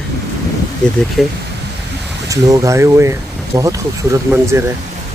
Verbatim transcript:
ये देखें कुछ लोग आए हुए हैं, बहुत खूबसूरत मंजर है।